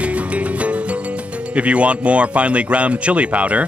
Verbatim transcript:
If you want more finely ground chili powder,